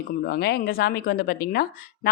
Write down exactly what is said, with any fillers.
கும்பிடுவாங்க. எங்கள் சாமிக்கு வந்து பார்த்திங்கன்னா